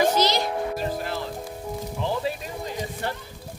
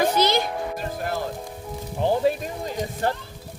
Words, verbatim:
See? All they do is suck